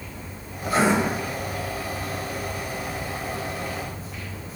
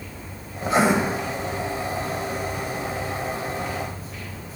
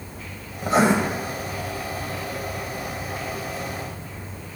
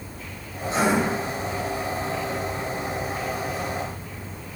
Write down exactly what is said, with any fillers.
(no speech)